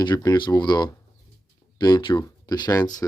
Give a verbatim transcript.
pięćdziesiąt pięć subów do pięć tysięcy.